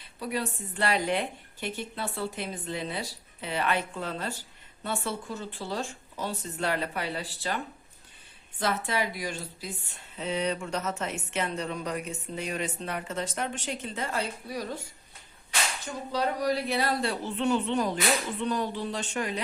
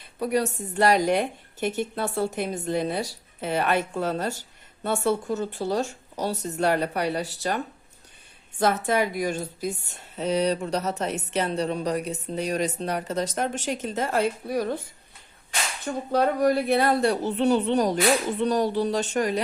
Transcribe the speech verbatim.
Bugün sizlerle kekik nasıl temizlenir, e, ayıklanır, nasıl kurutulur onu sizlerle paylaşacağım. Zahter diyoruz biz. E, burada Hatay İskenderun bölgesinde, yöresinde arkadaşlar. Bu şekilde ayıklıyoruz. Çubukları böyle genelde uzun uzun oluyor. Uzun olduğunda şöyle